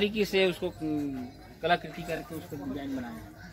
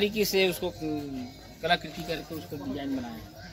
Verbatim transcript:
तरीके से उसको कलाकृति करके उसको डिजाइन बनाया।